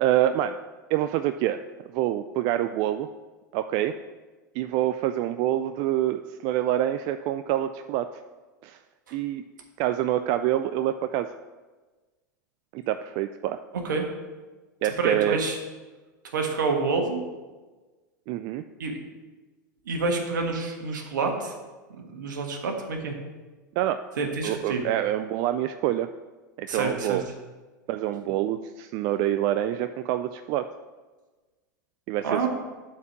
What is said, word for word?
Uh, mano, eu vou fazer o quê? Vou pegar o bolo, ok? E vou fazer um bolo de cenoura e laranja com calda de chocolate. E caso eu não acabe ele, eu levo para casa. E está perfeito, pá. Ok. Espera aí, é... tu, vais, tu vais pegar o bolo uhum. e, e vais pegar no, no chocolate? No gelado de chocolate? Como é que é? Não, não. Tens, tens é, é um bolo à minha escolha. Então certo, vou certo. fazer um bolo de cenoura e laranja com calda de chocolate. E vai ser ah. assim.